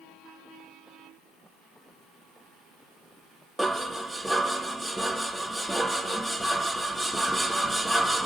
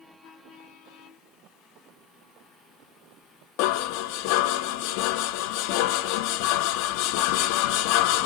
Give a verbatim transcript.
(no speech)